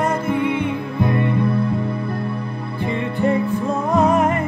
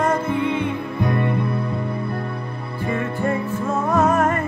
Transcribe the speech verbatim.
ready to take flight.